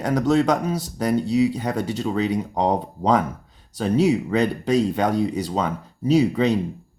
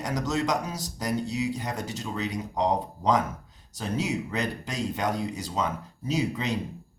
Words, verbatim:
and the blue buttons, then you have a digital reading of one. So new red B value is one, new green